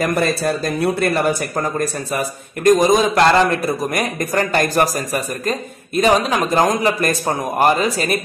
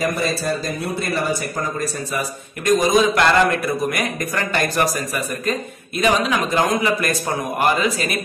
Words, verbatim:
temperature, then nutrient level check பண்ணக்கூடிய sensors. இப்படி ஒரு ஒரு parameterக்குமே different types of sensors இருக்கு. இத வந்து நம்ம groundல place பண்ணுவோம், or else any